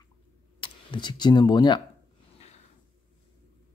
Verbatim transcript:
근데 직진은 뭐냐?